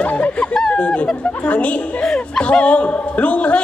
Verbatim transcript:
นี่นี่อันนี้ทองลุงให้